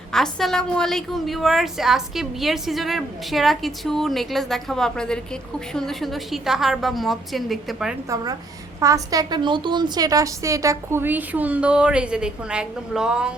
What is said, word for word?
আসসালামু আলাইকুম ভিউয়ার্স, আজকে বিয়ের সিজনের সেরা কিছু নেকলেস দেখাবো আপনাদেরকে। খুব সুন্দর সুন্দর সীতাহার বা মপ চেন দেখতে পারেন। তো আমরা ফার্স্টে একটা নতুন সেট আসছে, এটা খুবই সুন্দর। এই যে দেখুন, একদম লং